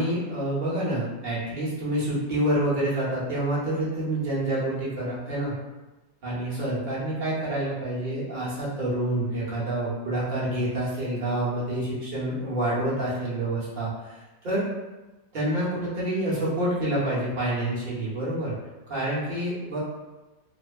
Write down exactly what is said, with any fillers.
आणि अ, बघा ना, ॲट लीस्ट तुम्ही सुट्टीवर वगैरे जाता तेव्हा तरी तुम्ही जनजागृती करा, आहे ना? आणि सरकारने काय करायला पाहिजे, असा तरुण एखादा पुढाकार घेत असेल, गावामध्ये शिक्षण वाढवत असेल व्यवस्था, तर त्यांना कुठेतरी सपोर्ट केला पाहिजे फायनान्शियली, बरोबर? कारण की